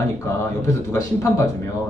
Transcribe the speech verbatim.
하니까 옆에서 누가 심판 봐주면